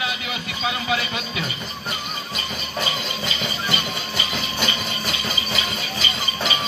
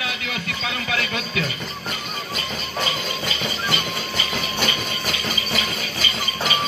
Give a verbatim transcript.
आदिवासी पारंपरिक नृत्य